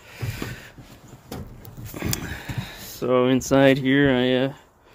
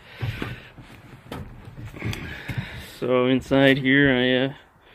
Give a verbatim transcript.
So inside here I uh,